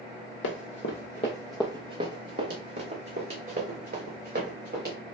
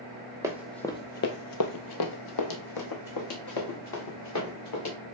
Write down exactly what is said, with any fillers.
(no speech)